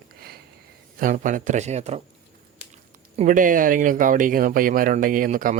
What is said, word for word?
ഇതാണ് പനത്തറ ക്ഷേത്രം. ഇവിടെ ആരെങ്കിലും കാവടിക്കുന്ന പയ്യന്മാരുണ്ടെങ്കിൽ ഒന്ന് കമൻറ്റ്